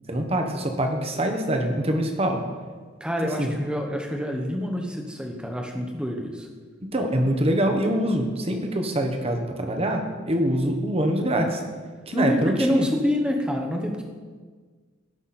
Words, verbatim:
Você não paga, você só paga o que sai da cidade intermunicipal. Cara, eu, assim, acho que eu, eu acho que eu já li uma notícia disso aí, cara. Eu acho muito doido isso. Então, é muito legal e eu uso. Sempre que eu saio de casa para trabalhar, eu uso o ônibus grátis. Que na época não tinha. Não subir, né, cara? Não tem